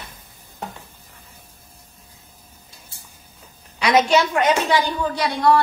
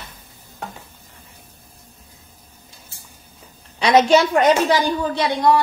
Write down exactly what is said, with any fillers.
And again, for everybody who are getting on